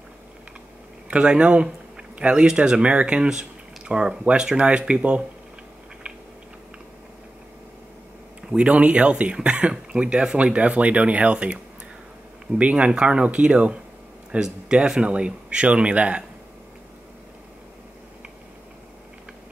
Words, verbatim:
Because I know, at least as Americans, or westernized people, we don't eat healthy. We definitely, definitely don't eat healthy. Being on Carno Keto has definitely shown me that.